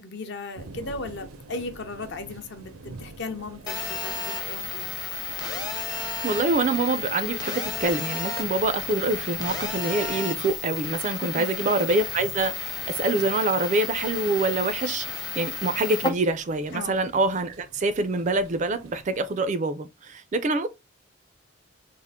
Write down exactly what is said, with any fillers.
كبيرة كده، ولا أي قرارات عادي مثلا بت- بتحكيها لمامتك بتاخدي والله هو انا ماما ب- عندي بتحب تتكلم، يعني ممكن بابا اخد رايه في المواقف اللي هي الايه اللي فوق قوي. مثلا كنت عايزه اجيب عربيه، فعايزه اساله زي نوع العربيه ده حلو ولا وحش، يعني مو- حاجه كبيره شويه اه مثلا، اه هن- هنسافر من بلد لبلد، بحتاج اخد راي بابا. لكن عموما